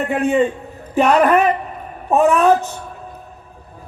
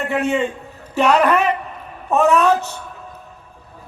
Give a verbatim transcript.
के लिए तैयार है। और आज